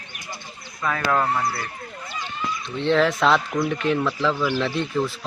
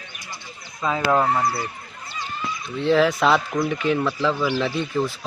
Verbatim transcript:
साईं बाबा मंदिर। तो ये है सात कुंड के मतलब नदी के उस